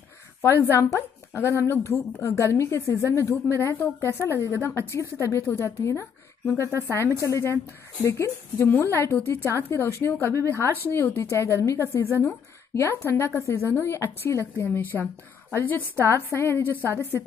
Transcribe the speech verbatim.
For example अगर हम लोग धूप गर्मी के सीजन में धूप में रहें तो कैसा लगेगा, एकदम अजीब सी तबीयत हो जाती है ना, मन करता है साए में चले जाएं। लेकिन जो मून लाइट होती है, चांद की रोशनी, वो कभी भी हार्श नहीं होती, चाहे गर्मी का सीजन हो या ठंडा का सीजन हो, ये अच्छी लगती है हमेशा। और ये जो स्टार्स हैं यानी जो सारे